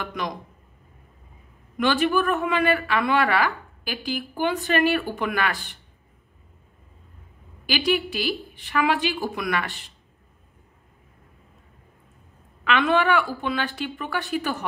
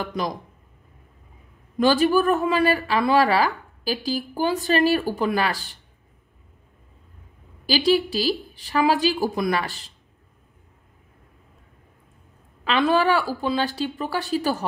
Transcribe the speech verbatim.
রত্ন। নজিবুর রহমানের আনোয়ারা এটি কোন শ্রেণীর উপন্যাস? এটি একটি সামাজিক উপন্যাস। আনোয়ারা উপন্যাসটি প্রকাশিত হয়